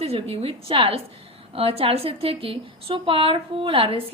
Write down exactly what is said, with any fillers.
প্রতিযোগী with Charles চার্লসের থেকে so powerful আর